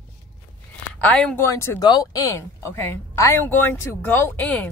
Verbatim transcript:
I am going to go in, okay? I am going to go in